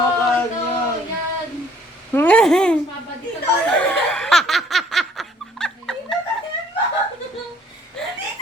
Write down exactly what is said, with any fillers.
Oh, ito, yan. Papa, dito ba?